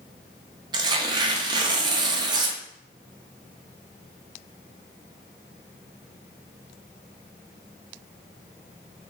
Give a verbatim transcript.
(no speech)